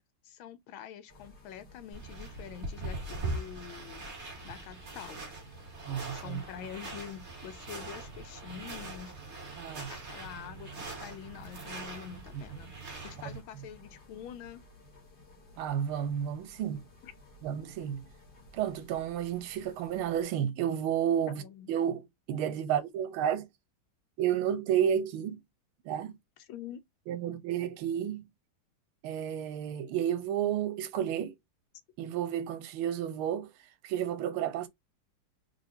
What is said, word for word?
são praias completamente diferentes daqui do, da capital. São praias de você ver os peixinhos, a água cristalina, olha que vale muito a pena. A gente faz um passeio de escuna. Ah, vamos, vamos sim. Vamos sim. Pronto, então a gente fica combinado assim. Eu vou. Você deu ideia de vários locais. Eu notei aqui, tá? Sim. Eu notei aqui. é, E aí eu vou escolher e vou ver quantos dias eu vou, porque eu já vou procurar passar.